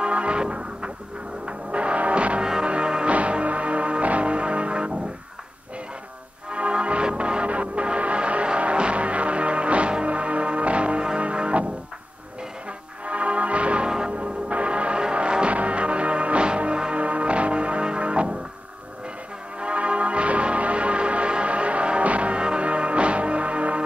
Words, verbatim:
(no speech)